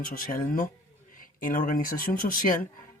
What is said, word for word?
social no. En la organización social